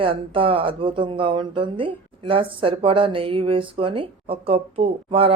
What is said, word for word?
అంతా అద్భుతంగా ఉంటుంది. ఇలా సరిపడా నెయ్యి వేసుకొని ఒక కప్పు